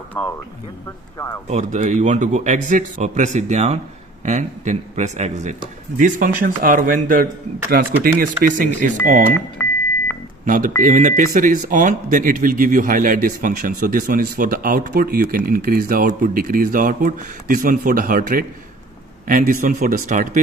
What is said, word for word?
Mode. Infant, child. Or the, you want to go exit, or press it down and then press exit. These functions are when the transcutaneous spacing is on. Now the, when the pacer is on, then it will give you highlight this function. So this one is for the output. You can increase the output, decrease the output. This one for the heart rate, and this one for the start pace.